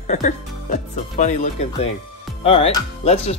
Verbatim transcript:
That's a funny looking thing. All right, let's just